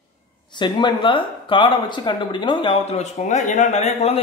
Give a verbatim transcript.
செக்மெண்ட்னா கார்டை வச்சு கண்டுபிடிக்கணும், ஞாபகத்தில் வச்சுக்கோங்க. ஏன்னா நிறைய குழந்தை